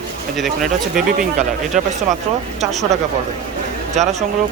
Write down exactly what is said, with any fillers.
এই যে দেখুন, এটা হচ্ছে বেবি পিঙ্ক কালার। এটার প্রাইসটা মাত্র চারশো টাকা পড়বে। যারা সংগ্রহ